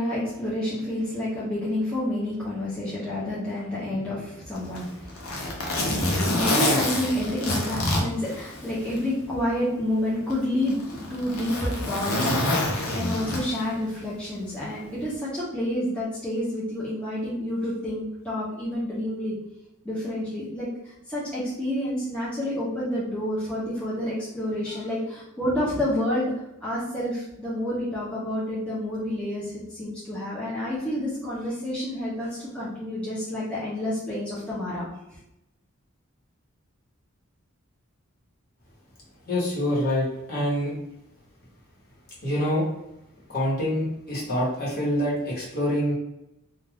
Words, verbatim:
Exploration feels like a beginning for many conversation rather than the end of someone. Every interactions, like every quiet moment could lead to deeper thoughts and also shared reflections. And it is such a place that stays with you, inviting you to think, talk, even dreamly differently. Like such experience naturally open the door for the further exploration. Like what of the world ourselves, the more we talk about it, the more we layers it seems to have. And I feel this conversation help us to continue just like the endless plains of the Mara. Yes, you are right. And you know, counting is thought. I feel that exploring